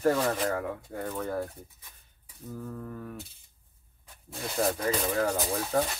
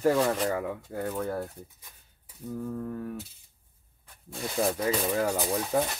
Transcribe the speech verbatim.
con el regalo, que voy a decir. Mm, espérate, que le voy a dar la vuelta.